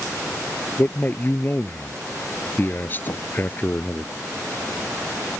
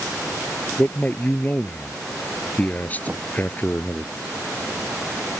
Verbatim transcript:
"What might you know, then?" he asked, after another